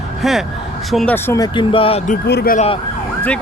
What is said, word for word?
হ্যাঁ, সন্ধ্যার সময় কিংবা দুপুরবেলা